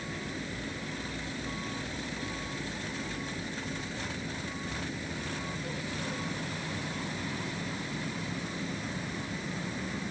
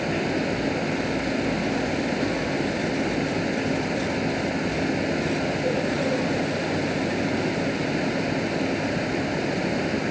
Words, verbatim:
(no speech)